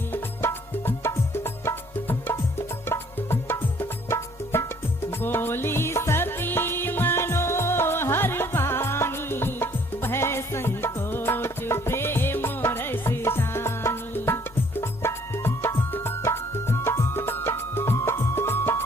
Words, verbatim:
बोली सती मनोहर वाणी, भय संकोच प्रेम रस